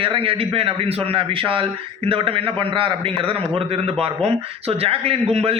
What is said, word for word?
இறங்கி அடிப்பேன் அப்படின்னு சொன்ன விஷால் இந்த வட்டம் என்ன பண்ணுறார் அப்படிங்கிறத நம்ம பொறுத்து இருந்து பார்ப்போம். ஸோ ஜாக்லின் கும்பல்